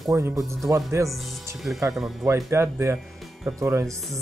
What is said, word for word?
какой-нибудь с два дэ, типа как оно, два и пять дэ, которая с